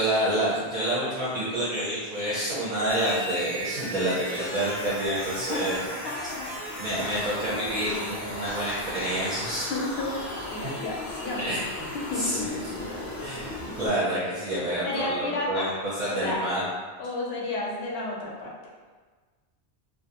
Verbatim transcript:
La, la, yo la última película que vi fue una de las de, de las de Philadelphia, entonces me, me toca vivir una buena experiencia. Sí. La verdad que sí, ver todo lo- las cosas del mar. ¿O serías de la otra parte?